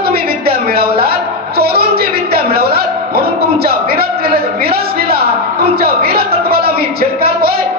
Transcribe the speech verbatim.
तुम्ही विद्या मिळवलात, चोरूंची विद्या मिळवलात, म्हणून तुमच्या वीरत्वाला वीरश्रीला तुमच्या वीरतत्वाला मी झिडकारतोय